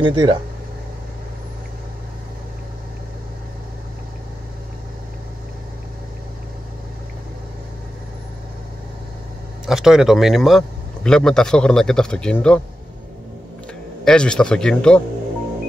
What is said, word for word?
κινητήρα. Αυτό είναι το μήνυμα. Βλέπουμε ταυτόχρονα και το αυτοκίνητο. Έσβησε το αυτοκίνητο.